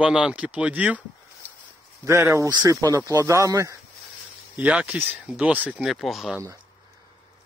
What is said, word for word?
бананки плодів. Дерево усипано плодами. Якість досить непогана.